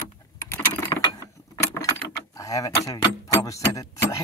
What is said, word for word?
I haven't until you probably said it today.